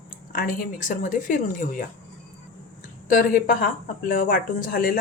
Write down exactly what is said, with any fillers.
आणि हे मिक्सरमध्ये फिरून घेऊया. तर हे पहा, आपलं वाटून झालेलं